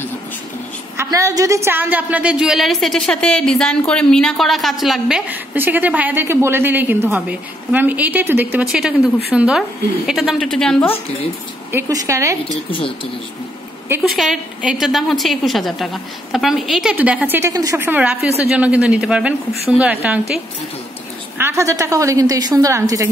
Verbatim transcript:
আপনারা যদি চান যে আপনাদের জুয়েলারি সেটের সাথে ডিজাইন করে মিনা করা কাজ লাগবে, তো সেক্ষেত্রে ভাইয়াদেরকে বলে দিলেই কিন্তু হবে। তবে আমি এইটা একটু দেখতে পাচ্ছি, এটা কিন্তু খুব সুন্দর। এটার দামটা একটু জানবো। একুশ ক্যারেট একুশ হাজার টাকা আসবে। একুশ ক্যারেট এটার দাম হচ্ছে একুশ হাজার টাকা। তারপর আমি এইটা একটু দেখাচ্ছি, এটা কিন্তু সবসময় রাফ ইউজের জন্য কিন্তু নিতে পারবেন। খুব সুন্দর একটা আংটি, আট হাজার টাকা হলে কিন্তু এই সুন্দর আংটিটা